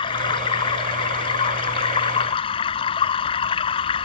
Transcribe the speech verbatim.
(no speech)